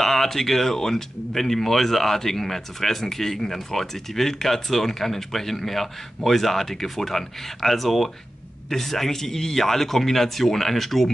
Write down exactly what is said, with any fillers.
Artige, und wenn die Mäuseartigen mehr zu fressen kriegen, dann freut sich die Wildkatze und kann entsprechend mehr Mäuseartige futtern. Also das ist eigentlich die ideale Kombination, eine Sturm